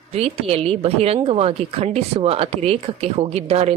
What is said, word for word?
ರೀತಿಯಲ್ಲಿ ಬಹಿರಂಗವಾಗಿ ಖಂಡಿಸುವ ಅತಿರೇಕಕ್ಕೆ ಹೋಗಿದ್ದಾರೆ.